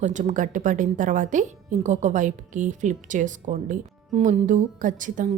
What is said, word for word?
కొంచెం గట్టిపడిన తర్వాతే ఇంకొక వైపుకి ఫ్లిప్ చేసుకోండి. ముందు ఖచ్చితంగా